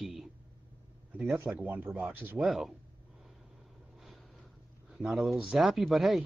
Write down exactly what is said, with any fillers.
I think that's like one per box as well. Not a little zappy, but hey,